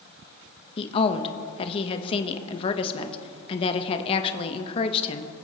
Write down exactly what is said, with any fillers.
He owned that he had seen the advertisement, and that it had actually encouraged him